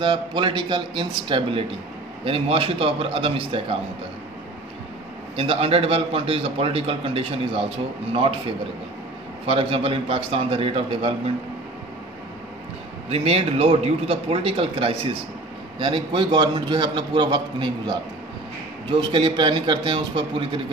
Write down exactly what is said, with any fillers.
Political instability यानी मुआशी तौर पर अदम इस्तेहकाम होता है। In the under developed countries the political condition is also not favourable. For example in Pakistan the rate of development remained low due to the political crisis, यानी कोई government जो है अपना पूरा वक्त नहीं गुजारती, जो उसके लिए प्लानिंग करते हैं उस पर पूरी तरीके